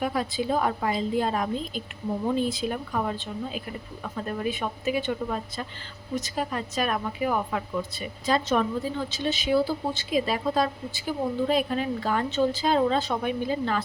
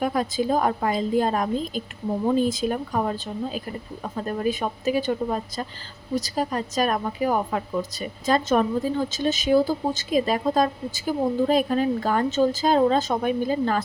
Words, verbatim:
খাচ্ছিলো আর পায়েল দি আর আমি একটু মোমো নিয়েছিলাম খাওয়ার জন্য। এখানে আমাদের বাড়ির সব থেকে ছোটো বাচ্চা ফুচকা খাচ্ছে আর আমাকেও অফার করছে। যার জন্মদিন হচ্ছিল সেও তো পুচকে, দেখো তার পুচকে বন্ধুরা এখানে গান চলছে আর ওরা সবাই মিলে নাচ